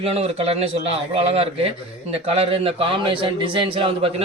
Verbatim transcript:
ஒரு கலர்னே சொல்லலாம், அவ்வளோ அழகாக இருக்குது இந்த கலர். இந்த காம்பினேஷன் டிசைன்ஸ்லாம் வந்து பார்த்தீங்கன்னா